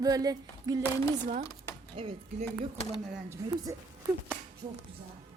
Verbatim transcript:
Böyle güllerimiz var. Evet, güle güle kullan Eren'cim. Hepsi çok güzel.